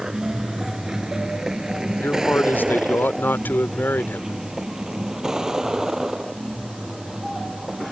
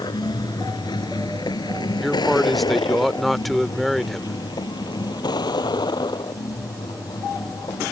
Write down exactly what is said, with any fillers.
Your part is that you ought not to have married him.